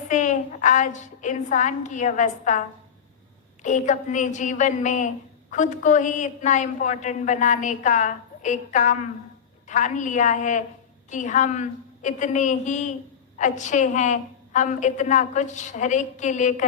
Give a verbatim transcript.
से आज इंसान की अवस्था, एक अपने जीवन में खुद को ही इतना इम्पोर्टेंट बनाने का एक काम ठान लिया है कि हम इतने ही अच्छे हैं, हम इतना कुछ हर एक के लिए